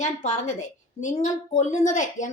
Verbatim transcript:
ഞാൻ പറഞ്ഞത് നിങ്ങൾ കൊല്ലുന്നത്